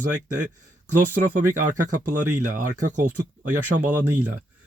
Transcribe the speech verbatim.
Özellikle klostrofobik arka kapılarıyla, arka koltuk yaşam alanıyla,